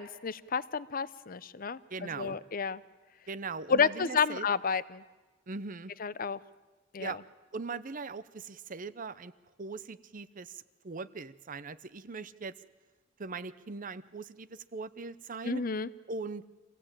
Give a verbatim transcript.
Wenn's nicht passt, dann passt's nicht, ne? Genau, Also, ja. genau. Und Oder man will ja selber zusammenarbeiten. mhm. Geht halt auch. Ja. Ja, und man will ja auch für sich selber ein positives Vorbild sein. Also, ich möchte jetzt für meine Kinder ein positives Vorbild sein Mhm. und